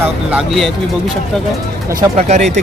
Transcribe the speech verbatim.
लागली आहे. तुम्ही बघू शकता का कशा प्रकारे इथे